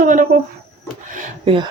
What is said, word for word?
Ano ko? Yeah.